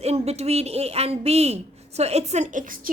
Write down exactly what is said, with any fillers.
in between A and B. So it's an exchange.